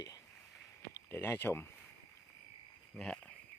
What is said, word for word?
เดี๋ยวจะให้ชมนี่ฮะ